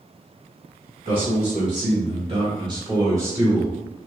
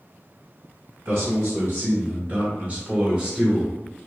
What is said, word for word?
Thus also sin and darkness follow still,